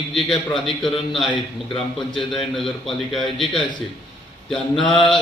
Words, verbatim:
जे काय प्राधिकरण आहेत, मग ग्रामपंचायत आहे, नगरपालिका आहे, जे काय असेल त्यांना